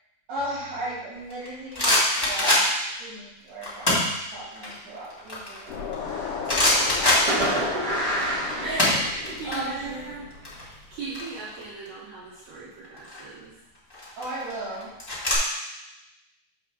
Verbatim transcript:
Uh, I literally like the beneath where I taught me to walk um, keep me updated on how the story progresses. Oh, I will.